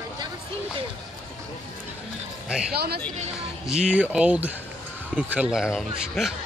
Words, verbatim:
Never seen a bear. Y'all must have been on. Ye Old Hookah Lounge.